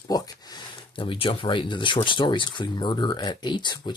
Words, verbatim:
book. Then we jump right into the short stories, including Murder at Eight, which